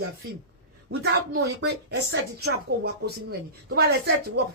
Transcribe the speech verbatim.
their film without knowing pé ẹ set the trap kó wá kó sínú ẹni tó bá lè set work